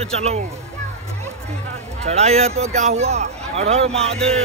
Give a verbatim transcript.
चलो चढ़ाई है तो क्या हुआ, हर हर महादेव।